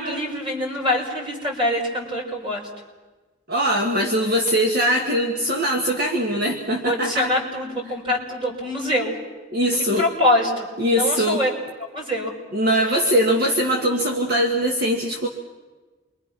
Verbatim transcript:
livro vendendo várias revistas velhas de cantora que eu gosto. Ó, oh, mas você já querendo adicionar no seu carrinho, né? Vou adicionar tudo, vou comprar tudo, ó, pro museu. Isso. Que propósito. Isso. Não sou eu, é o museu. Não é você, não você matando sua vontade adolescente de